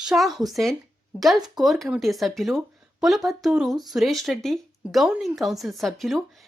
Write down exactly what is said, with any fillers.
Shah Hussain, Gulf core committee సభ్యులు Pulapathur Suresh Reddy, governing council సభ్యులు